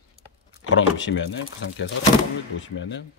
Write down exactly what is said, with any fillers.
걸어 놓으시면은 그 상태에서 뚜껑을 놓으시면은